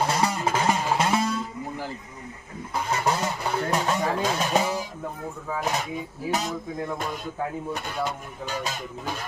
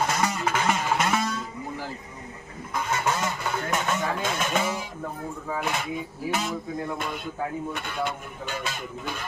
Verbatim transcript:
மூணு நாளைக்கு தனி இன்னும் மூன்று நாளைக்கு நீர் முழுக்க நிலம் முழுக்க தனி முழுக்க தாவ முழுக்கெல்லாம் வச்சிருந்து